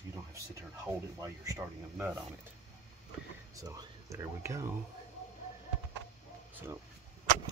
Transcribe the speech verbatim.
You don't have to sit there and hold it while you're starting a nut on it. So there we go. So